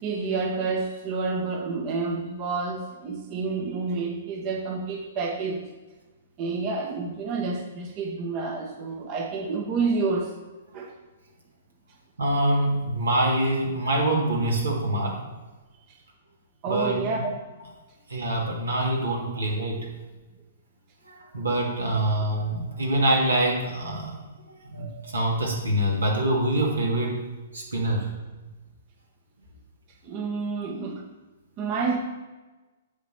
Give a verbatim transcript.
His Yorkers, slower b- um, balls, seam movement. He's the complete package. Uh, yeah, you know, just Jasprit Bumrah. So I think who is yours? Um, my my was Bhuvneshwar Kumar, Oh but yeah, yeah, but now he don't play right. But um, even I like uh, some of the spinners. By the way, who is your favorite spinner? mm, my